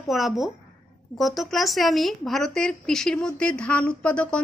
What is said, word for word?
পড়াবো। গত ক্লাসে আমি ভারতের কৃষির মধ্যে ধান উৎপাদক